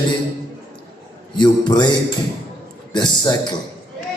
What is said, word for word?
you break the circle.